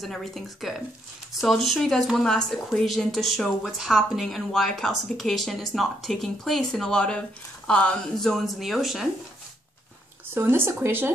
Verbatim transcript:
and everything's good. So I'll just show you guys one last equation to show what's happening and why calcification is not taking place in a lot of um, zones in the ocean. So in this equation,